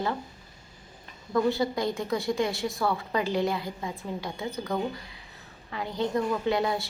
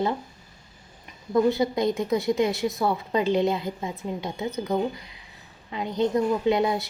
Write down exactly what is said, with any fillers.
बघू शकता इथे कसे ते असे सॉफ्ट पडलेले आहेत पाच मिनिटातच गहू. आणि हे गहू आपल्याला असे